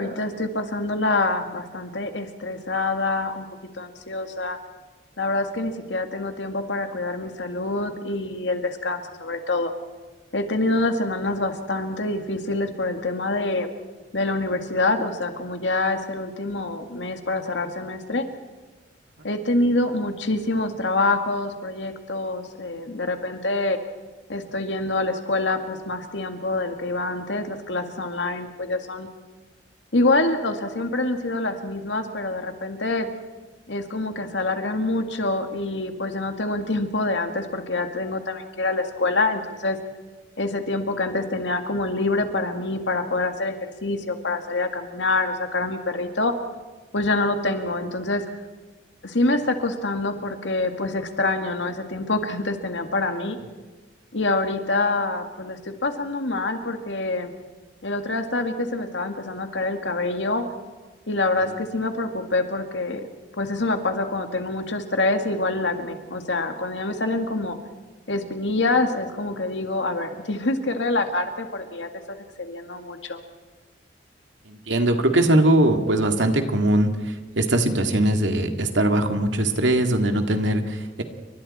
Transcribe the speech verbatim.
Ahorita estoy pasándola bastante estresada, un poquito ansiosa. La verdad es que ni siquiera tengo tiempo para cuidar mi salud y el descanso sobre todo. He tenido unas semanas bastante difíciles por el tema de, de la universidad, o sea, como ya es el último mes para cerrar semestre, he tenido muchísimos trabajos, proyectos, eh, de repente estoy yendo a la escuela pues más tiempo del que iba antes, las clases online pues ya son igual, o sea, siempre han sido las mismas, pero de repente es como que se alargan mucho y pues ya no tengo el tiempo de antes porque ya tengo también que ir a la escuela, entonces ese tiempo que antes tenía como libre para mí, para poder hacer ejercicio, para salir a caminar o sacar a mi perrito, pues ya no lo tengo, entonces sí me está costando porque pues extraño, ¿no? Ese tiempo que antes tenía para mí y ahorita pues la estoy pasando mal porque el otro día hasta vi que se me estaba empezando a caer el cabello y la verdad es que sí me preocupé porque pues eso me pasa cuando tengo mucho estrés, igual el acné. O sea, cuando ya me salen como espinillas es como que digo, a ver, tienes que relajarte porque ya te estás excediendo mucho. Entiendo, creo que es algo pues bastante común estas situaciones de estar bajo mucho estrés, donde no tener